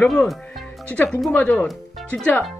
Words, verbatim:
여러분 진짜 궁금하죠? 진짜